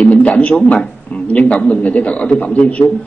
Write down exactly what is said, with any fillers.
Mình đánh xuống mà, dân tộc mình là dân tộc ở trên Phạm Thiên xuống.